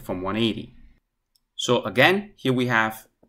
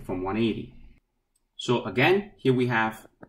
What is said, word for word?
from one eighty. So again, here we have